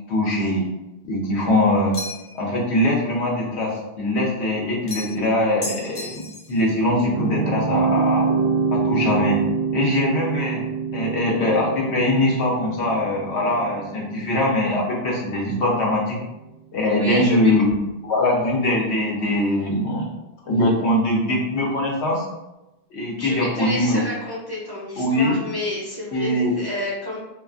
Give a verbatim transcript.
touche et, et qui font... Euh, en fait, qui laissent vraiment des traces. Ils laissent et, et qui, laissera, euh, qui laisseront surtout des traces à, à, à tout jamais. Et j'ai même euh, euh, à peu près une histoire comme ça. Euh, voilà, c'est différent, mais à peu près c'est des histoires dramatiques. Euh, oui, je... de, voilà, d'une des, des, des, des, des, des, des connaissances et qui je vais te laisser raconter ton histoire, oui. Mais c'est vrai, euh, comme